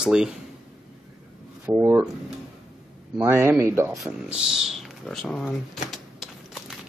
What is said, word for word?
for Miami Dolphins. There's on.